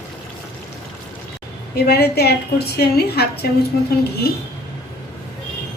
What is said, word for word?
এবারেতে add করছি আমি half চামচ মতন ঘি।